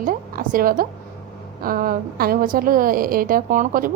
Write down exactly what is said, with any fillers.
ଆଶୀର୍ବାଦ। ଆମେ ପଚାରିଲୁ ଏଇଟା କ'ଣ କରିବୁ